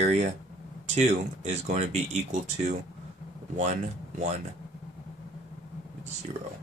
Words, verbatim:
area two is going to be equal to one, one, zero.